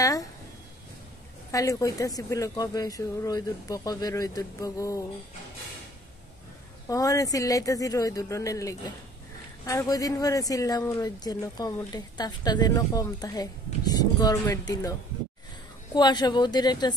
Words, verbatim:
খালি কইতাছি বলে কবে রোদ উঠবো কবে রোদ উঠবো গো ওখানে চিল্লাইতেছি রোদ উঠনের লেগে আর কয়দিন পরে চিল্লাম রোদ যেন কম উঠে তাপটা যেন কম থাকে গরমের দিনও কুয়াশা বৌদির একটা